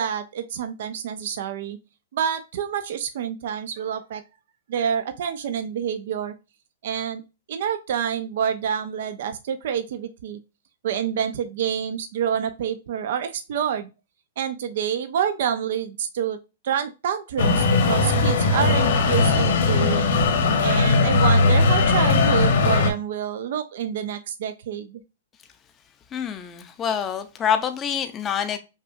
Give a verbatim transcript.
that it's sometimes necessary, but too much screen times will affect their attention and behavior. And in our time, boredom led us to creativity. We invented games, drew on a paper, or explored. And today, boredom leads to tran- tantrums because kids aren't used to it. And I wonder how childhood boredom will look in the next decade. Hmm. Well, probably non